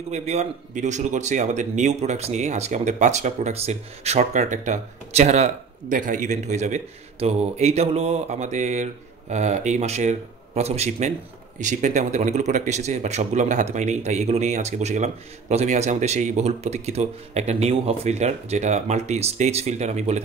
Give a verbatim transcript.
Everyone video শুরু করছি আমাদের নিউ প্রোডাক্টস নিয়ে। আজকে আমাদের পাঁচটা প্রোডাক্টসের শর্টকাট একটা চেহারা দেখা ইভেন্ট হয়ে যাবে। তো এইটা হলো আমাদের এই মাসের প্রথম শিপমেন্ট। এই শিপমেন্টে আমাদের অনেকগুলো প্রোডাক্ট এসেছে, বাট সবগুলো আমরা হাতে পাইনি, তাই এগুলো নিয়ে আজকে বসে গেলাম। প্রথমে আছে আমাদের সেই বহুল প্রতীক্ষিত একটা নিউ হব ফিল্টার, যেটা মাল্টি স্টেজ ফিল্টার আমি বলে